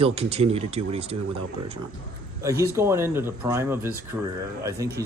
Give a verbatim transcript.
still continue to do what he's doing without Bergeron? Uh, he's going into the prime of his career. I think he's